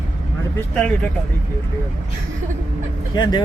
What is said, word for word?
મારે પિસ્તાલીસ ટકા લીધી એટલે ક્યાં